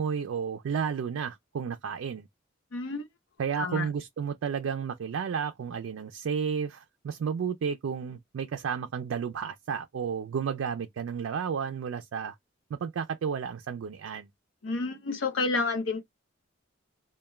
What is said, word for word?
Moy o lalo na kung nakain. Hmm, Kaya tama. kung gusto mo talagang makilala kung alin ang safe, mas mabuti kung may kasama kang dalubhasa o gumagamit ka ng larawan mula sa mapagkakatiwalaang sanggunian. Hmm, so kailangan din